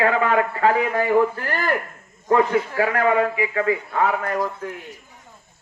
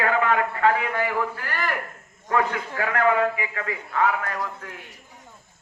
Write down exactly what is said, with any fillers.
हर बार खाली नहीं होती, कोशिश करने वालों की कभी हार नहीं होती।